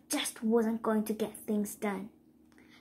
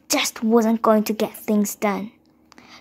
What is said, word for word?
just wasn't going to get things done.